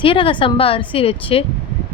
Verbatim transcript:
சீரக சம்பா அரிசி வச்சு